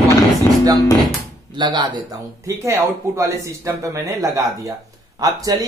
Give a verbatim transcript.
वाले सिस्टम पे लगा देता हूं। ठीक है, आउटपुट वाले सिस्टम पे मैंने लगा दिया। अब चलिए